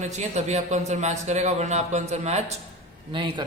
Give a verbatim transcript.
चाहिए तभी आपका आंसर मैच करेगा, वरना आपका आंसर मैच नहीं करेगा।